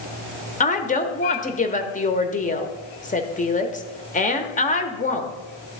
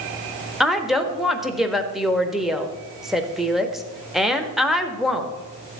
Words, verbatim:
"I don't want to give up the ordeal," said Felix, "and I won't."